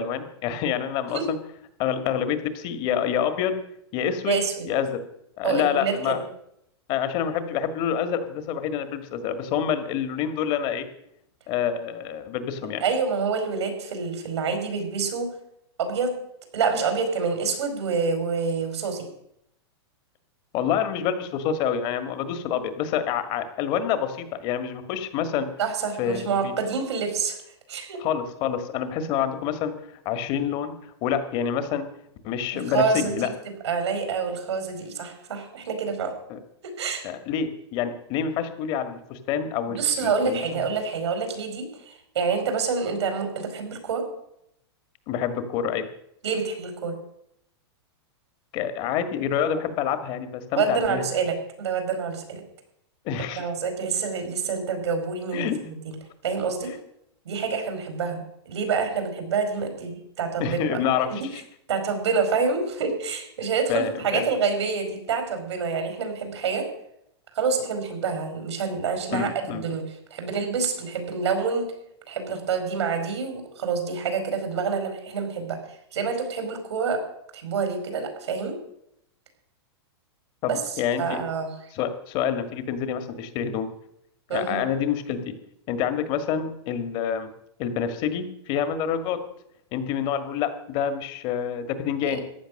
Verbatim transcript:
الوان يعني انا اصلا أغل- اغلبيه لبسي يا يا ابيض يا يا اسود اسود. يا ازرق. اه لا لا الولاد كده. ما عشان انا ما بحبش بحب اللون الازرق، فده السبب الوحيد إن انا بلبس ازرق، بس هم اللونين دول اللي انا ايه آه بلبسهم يعني. ايوه، ما هو الولاد في ال- في العادي بيلبسوا ابيض. لا مش ابيض، كمان اسود و... و... وصوصي. والله انا مش بلبس رصاصي قوي يعني، بدوس في الابيض بس ع- ع- الواننا بسيطه يعني، مش بخش مثلا صح صح، مش في في معقدين في اللبس. خالص خالص. انا بحس ان هو عندكم مثلا عشرين لون، ولا يعني مثلا مش بنفسجي الخازة دي لا. بتبقى لايقة، والخازة دي صح صح، احنا كده فعلا. آه، ليه يعني ليه ما ينفعش تقولي على الفستان او ال- بص ال- هقول لك حاجة، هقول لك حاجة هقول لك ليه دي. يعني انت مثلا، انت انت بتحب الكورة. بحب الكوره ايوه. ليه بتحب الكورة؟ ك- عادي رياضه بحب العبها يعني، بستمتع ردا على بيها. سؤالك ده، ردا على سؤالك ردا على سؤالك، لسه لسه انت مجاوبولي من ثانيتين، فاهم قصدي؟ دي حاجة احنا بنحبها، ليه بقى احنا بنحبها؟ دي دي بتاعت ربنا ما بقى نعرفش. بتاعت ربنا، فاهم؟ مش هندخل في فاهم الحاجات فاهم. الغيبية دي، بتاعت ربنا. يعني احنا بنحب حاجة، خلاص احنا بنحبها، مش هن... مش أمم، هنعقد أمم. الدنيا. بنحب نلبس، بنحب نلون، بنحب نختار دي مع دي، وخلاص دي حاجة كده في دماغنا ان احنا بنحبها. زي ما انتوا بتحبوا الكورة، بتحبوها ليه كده؟ لا فاهم. طب بس ف يعني انت سؤال, سؤال لما تيجي تنزلي مثلا تشتري هدوم، يعني انا مهم. دي مشكلتي. انت عندك مثلا ال- البنفسجي فيها من الدرجات، انت من النوع اللي بيقول لا ده مش ده بتنجاني.